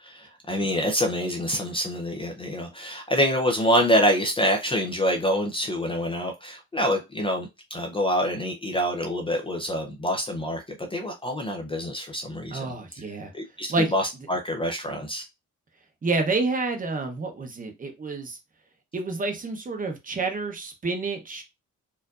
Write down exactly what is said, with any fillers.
I mean, it's amazing some some of the, yeah, the, you know I think there was one that I used to actually enjoy going to when I went out. When I would, you know, uh, go out and eat eat out a little bit was, um, Boston Market, but they were all went out of business for some reason. Oh, yeah. It used to be Like, Boston th Market restaurants. Yeah, they had, um, what was it? It was it was like some sort of cheddar spinach